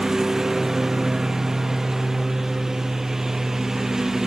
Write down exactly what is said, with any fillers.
(no speech)